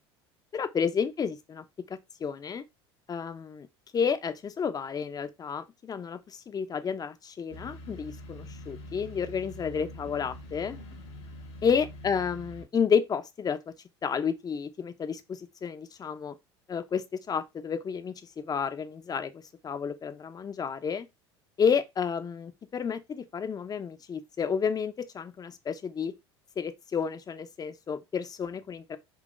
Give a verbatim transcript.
Però per esempio esiste un'applicazione, uhm, che ehm, ce ne sono varie in realtà, ti danno la possibilità di andare a cena con degli sconosciuti, di organizzare delle tavolate e, uhm, in dei posti della tua città. Lui ti ti mette a disposizione diciamo, uhm, queste chat dove con gli amici si va a organizzare questo tavolo per andare a mangiare e, uhm, ti permette di fare nuove amicizie. Ovviamente c'è anche una specie di selezione, cioè nel senso persone con inter